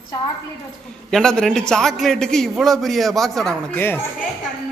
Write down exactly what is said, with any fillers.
Chocolate வச்சுக்கோ. ஏன்டா அந்த ரெண்டு சாக்லேட்டுக்கு இவ்வளவு பெரிய பாக்ஸ் ஆடா உனக்கு?